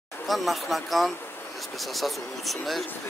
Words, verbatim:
Կան նախնական, այսպես ասած, ուղղություններ,